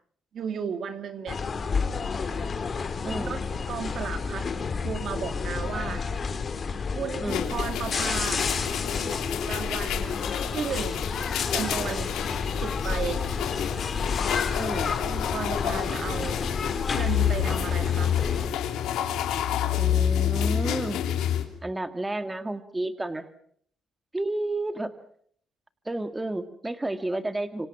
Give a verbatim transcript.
อยู่ๆวันหนึ่งเนี่ยก็กองสลากพัดโทรมาบอกนาว่าคุณพรประภาถูกรางวัลที่หนึ่งจำนวนสิบใบเออพรในการเอาเงินไปทำอะไรคะอืมอันดับแรกนะคงกรี๊ดก่อนนะกรี๊ดแบบอึ้งอึ้งไม่เคยคิดว่าจะได้ถูก